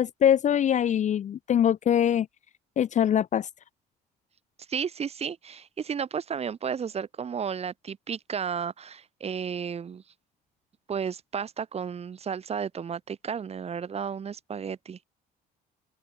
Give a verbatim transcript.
espeso y ahí tengo que echar la pasta. Sí, sí, sí. Y si no, pues también puedes hacer como la típica, em, pues pasta con salsa de tomate y carne, ¿verdad? Un espagueti.